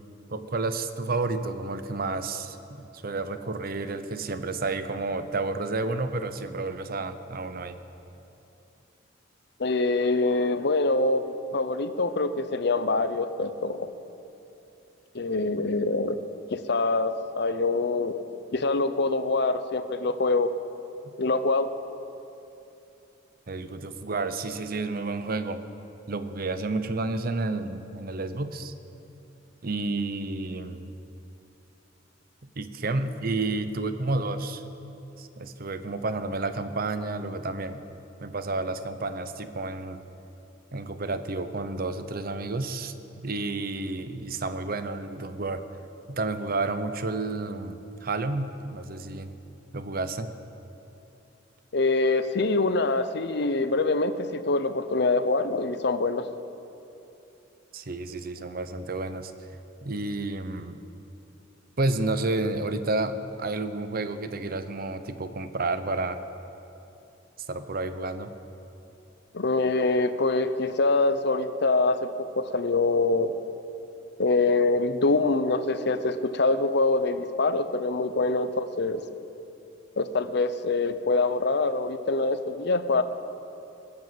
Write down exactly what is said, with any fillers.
¿O cuál es tu favorito? Como el que más suele recurrir, el que siempre está ahí, como te aburres de uno, pero siempre vuelves a, a uno ahí. Eh, bueno, favorito creo que serían varios, pero eh, quizás hay un, quizás los God of War siempre los juego. ¿Lo he jugado? El God of War, sí, sí, sí, es muy buen juego. Lo jugué hace muchos años en el, en el Xbox. Y. ¿Y qué? Y tuve como dos. Estuve como pasándome la campaña, luego también me pasaba las campañas tipo en, en cooperativo con dos o tres amigos. Y, y está muy bueno el God of War. También jugaba era mucho el Halo, no sé si lo jugaste. Eh, sí, una, sí, brevemente sí tuve la oportunidad de jugarlo y son buenos. Sí, sí, sí, son bastante buenos. Y pues no sé, ahorita hay algún juego que te quieras como tipo comprar para estar por ahí jugando. Eh, pues quizás ahorita hace poco salió eh, el Doom, no sé si has escuchado, es un juego de disparos, pero es muy bueno, entonces pues tal vez eh, pueda ahorrar ahorita en estos días para